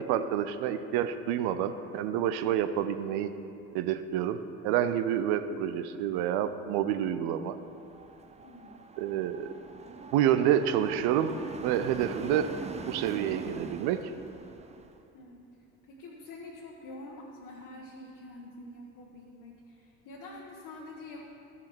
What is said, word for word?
arkadaşına ihtiyaç duymadan kendi başıma yapabilmeyi hedefliyorum. Herhangi bir web projesi veya mobil uygulama. Ee, bu yönde çalışıyorum ve hedefim de bu seviyeye gelebilmek. Peki bu seni çok yormaz mı? Her şeyi kendin yapabilmek? Ya da hani sadece